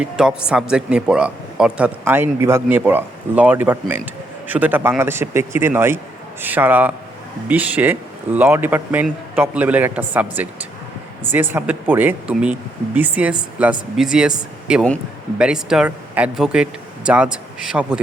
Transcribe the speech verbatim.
Top subject নিয়ে পড়া, অর্থাৎ আইন বিভাগ নিয়ে পড়া, ল ডিপার্টমেন্ট। শুধু এটা বাংলাদেশের প্রেক্ষিতে নয়, সারা বিশ্বে ল ডিপার্টমেন্ট টপ লেভেলের একটা সাবজেক্ট। যে সাবজেক্ট পড়ে তুমি বিসিএস প্লাস বিজিএস এবং ব্যারিস্টার, অ্যাডভোকেট, জাজ সব হতে